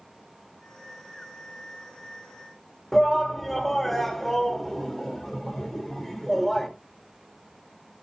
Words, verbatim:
Rock your heart, asshole. Be polite.